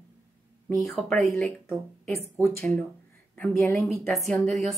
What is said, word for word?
mi hijo predilecto, escúchenlo. También la invitación de Dios